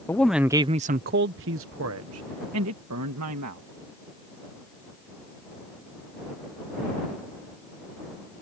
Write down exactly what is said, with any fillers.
A woman gave me some cold peas porridge, and it burned my mouth.